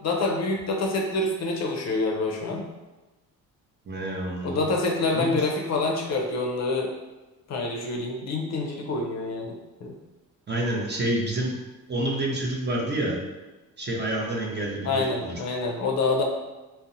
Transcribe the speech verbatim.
data büyük data setler üstüne çalışıyor galiba şu an. Ne O data anladım. setlerden grafik falan çıkartıyor, onları paylaşıyor. Link, LinkedIn'cilik oynuyor yani. Aynen şey bizim Onur diye bir çocuk vardı ya. Şey ayağından engelli bir Aynen, çocuk. aynen. O da